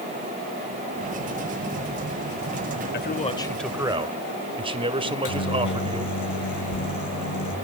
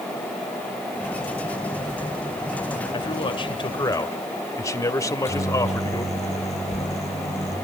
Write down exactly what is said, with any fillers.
After lunch he took her out, and she never so much as offered to go